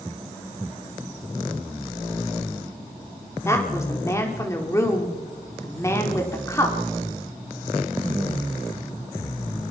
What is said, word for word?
That was the man from the room, the man with the cup.